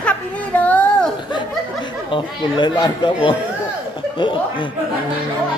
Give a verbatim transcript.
ครับอีนี่เด้อขอบคุณหลายๆครับผม